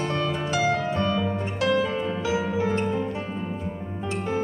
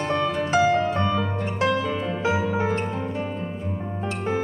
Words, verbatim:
(no speech)